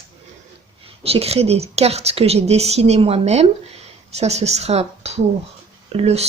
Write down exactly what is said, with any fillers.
J'ai créé des cartes que j'ai dessinées moi-même. Ça, ce sera pour le